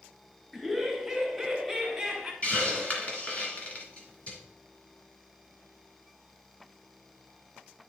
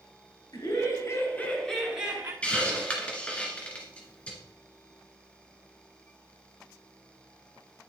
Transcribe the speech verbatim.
(no speech)